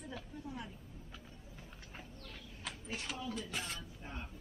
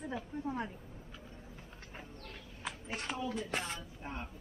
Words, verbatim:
Sit up, quick on, Maddie. They called it nonstop.